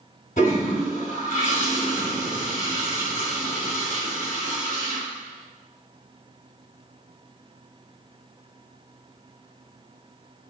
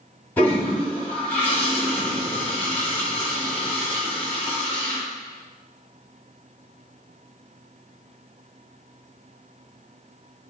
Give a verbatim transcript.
(no speech)